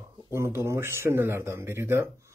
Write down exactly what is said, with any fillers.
unudulmuş sünnələrdən biri də